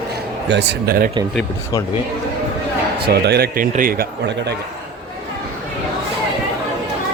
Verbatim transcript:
Guys direct entry ಬಿಡಿಸ್ಕೊಂಡ್ವಿ. So direct entry ಈಗ ಒಳಗಡೆಗೆ.